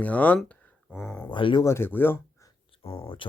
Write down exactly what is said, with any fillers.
면 어, 완료가 되고요. 어,